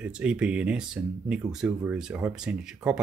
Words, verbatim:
it's E P N S, and nickel silver is a high percentage of copper.